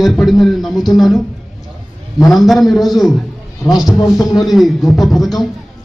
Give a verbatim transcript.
ఏర్పడిందని నమ్ముతున్నాను. మనందరం ఈరోజు రాష్ట్ర ప్రభుత్వంలోని గొప్ప పథకం